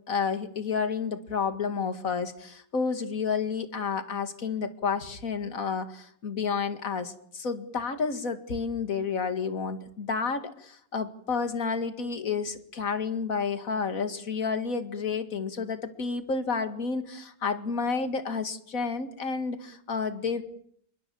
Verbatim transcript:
uh, he- hearing the problem of us, who's really uh, asking the question uh, beyond us. So that is the thing they really want. That uh, personality is carrying by her is really a great thing, so that the people were being admired her strength, and uh, they